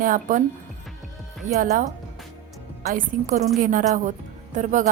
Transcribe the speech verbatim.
आपण याला आयसिंग करून घेणार आहोत. तर बघा